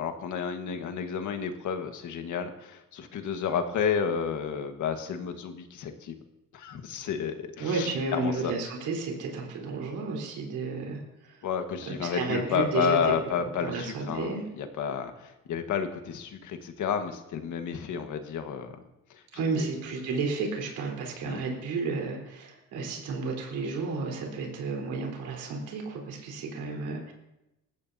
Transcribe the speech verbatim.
Alors qu'on a un é un examen, une épreuve, c'est génial. Sauf que deux heures après, heu, bah, c'est le mode zombie qui s'active. C'est Ouais, puis c'est même au clairement niveau de ça. la santé, c'est peut-être un peu dangereux aussi de Ouais, quand je dis heu, vin parce qu'un Red Bull, Red Bull pas déjà tu es pas pas pas le pour la sucre, hein. santé. Il y a pas il y avait pas le côté sucre et cetera, mais c'était le même effet, on va dire, heu, Oui, mais j'étais c'est plus de l'effet que je parle parce qu'un Red Bull, heu heu, si tu en bois tous les jours, heu, ça peut être, heu, moyen pour la santé, quoi. Parce que c'est quand même, heu